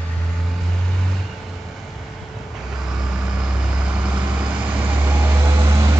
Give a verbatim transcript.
(no speech)